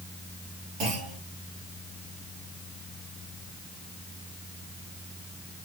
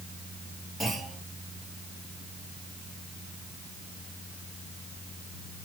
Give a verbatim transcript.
(no speech)